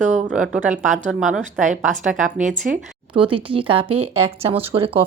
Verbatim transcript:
তো টোটাল পাঁচজন মানুষ, তাই পাঁচটা কাপ নিয়েছি। প্রতিটি কাপে এক চামচ করে কফি